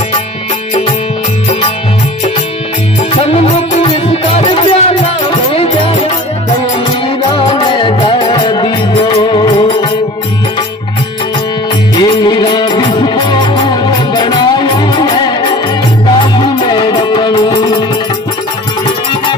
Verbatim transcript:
सन्मुख जिसकर प्याला भेजा कमीरा में दादी दो ये मेरा विश्व बनाया है दादी मेरा